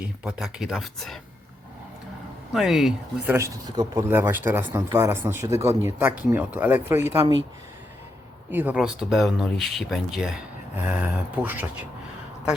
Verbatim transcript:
I po takiej dawce. No i wystarczy to tylko podlewać teraz na dwa, raz na trzy tygodnie takimi oto elektrolitami i po prostu pełno liści będzie e, puszczać.